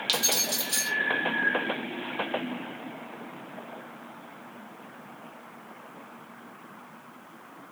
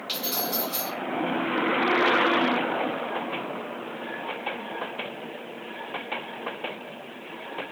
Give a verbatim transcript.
(no speech)